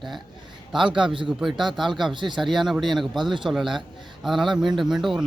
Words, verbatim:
தாலுக்கா ஆஃபீஸுக்கு போயிட்டால் தாலுக்கா ஆஃபீஸு சரியானபடி எனக்கு பதில் சொல்லலை. அதனால் மீண்டும் மீண்டும் ஒரு